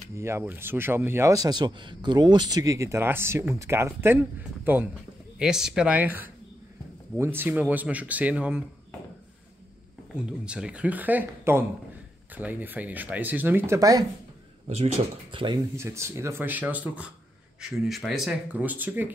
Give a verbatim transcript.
Jawohl, so schauen wir hier aus. Also großzügige Terrasse und Garten. Dann Essbereich, Wohnzimmer, was wir schon gesehen haben. Und unsere Küche. Dann kleine, feine Speise ist noch mit dabei. Also wie gesagt, klein ist jetzt eh der falsche Ausdruck. Schöne Speise, großzügig.